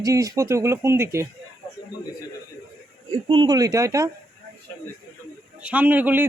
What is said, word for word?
জিনিসপত্রগুলো কোন দিকে? কোন গলিটা এটা? সামনের গলি।